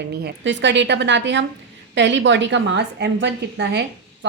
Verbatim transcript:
करनी है। तो इसका डेटा बनाते हैं हम। पहली बॉडी का मास एम वन कितना है